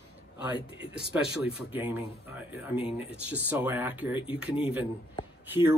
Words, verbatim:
uh, especially for gaming. I, I mean, it's just so accurate. You can even hear